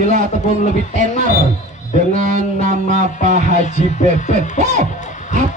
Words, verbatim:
ataupun lebih tenar dengan nama Pak Haji Bebek. Oh,